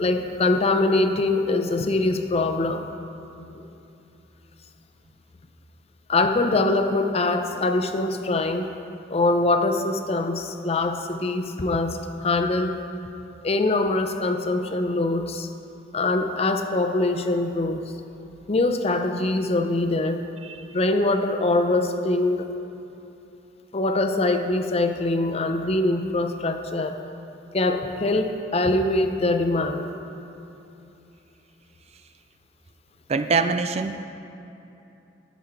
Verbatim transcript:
Like contaminating is a serious problem. Urban development adds additional strain on water systems. Large cities must handle enormous consumption loads, and as population grows, new strategies are needed. Rainwater harvesting, water site recycling, and green infrastructure can help alleviate the demand. Contamination